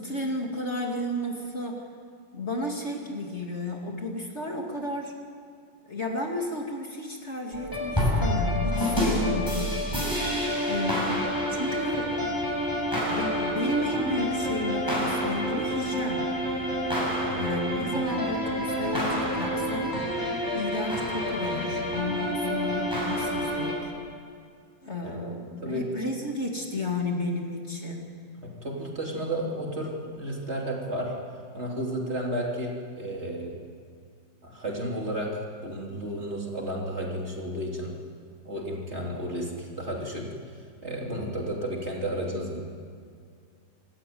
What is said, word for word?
trenin bu kadar yayılması bana şey gibi geliyor ya, otobüsler o kadar, ya ben mesela otobüsü hiç tercih etmek istemiyorum. Çünkü benim en büyük şeyim benim hijyen. Yani ne zaman da otobüsle yolculuk iğrenç kokuyor. Tabii. Rezil geçti yani benim için. Toplu taşımada o tür riskler hep var. Ama hızlı tren belki e, hacim olarak bulunduğunuz alan daha geniş olduğu için o imkan, o risk daha düşük. E, bu noktada tabii kendi aracınızın